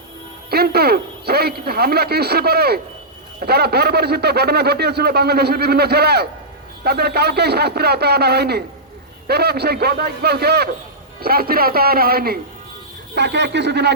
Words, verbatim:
কিন্তু সেই হামলাকে ইস্যু করে যারা বর্বরচিত ঘটনা ঘটিয়েছিল বাংলাদেশের বিভিন্ন জেলায়, তাদের কাউকেই শাস্তির আওতায় আনা হয়নি এবং সেই গদা ইকবালকেও শাস্তির আওতায় আনা হয়নি। তাকে কিছুদিন